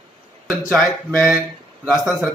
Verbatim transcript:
पंचायत में राजस्थान सरकार